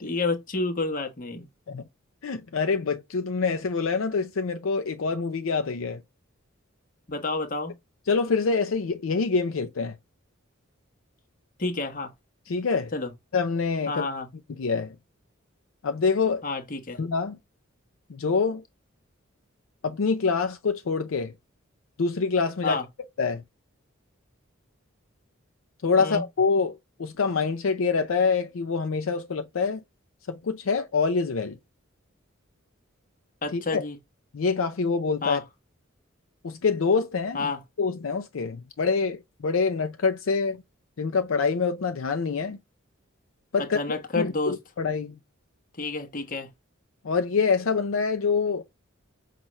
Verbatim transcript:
ठीक है बच्चू, कोई बात नहीं। अरे बच्चू तुमने ऐसे बोला है ना, तो इससे मेरे को एक और मूवी की याद आई है। बताओ बताओ। चलो फिर से ऐसे य- यही गेम खेलते हैं। ठीक है हाँ। ठीक है, चलो। हमने हाँ हाँ हाँ। कभी किया है। अब देखो, हाँ ठीक है। बंदा जो अपनी क्लास को छोड़ के दूसरी क्लास में जाके हाँ। बैठता है, थोड़ा सा हम्म। वो उसका माइंडसेट ये रहता है कि वो हमेशा उसको लगता है सब कुछ है, ऑल इज वेल। ठीक अच्छा है, जी। ये काफी वो बोलता है। हाँ उसके दोस्त हैं, हाँ दोस्त हैं उसके बड़े बड़े नटखट से, जिनका पढ़ाई में उतना ध्यान नहीं है, पर कर अच्छा, नटखट दोस्त। पढ़ाई। ठीक है ठीक है। और ये ऐसा बंदा है जो